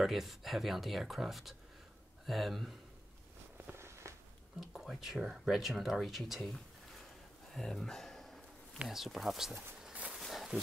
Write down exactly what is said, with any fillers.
thirtieth Heavy Anti-Aircraft. Um, not quite sure. Regiment R E G T. Um, yeah, so perhaps the